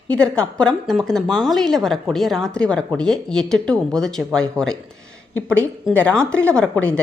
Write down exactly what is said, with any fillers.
இதற்கு அப்புறம் நமக்கு இந்த மாலையில் வரக்கூடிய ராத்திரி வரக்கூடிய எட்டு டு ஒம்பது செவ்வாய் ஹோரை. இப்படி இந்த ராத்திரியில் வரக்கூடிய இந்த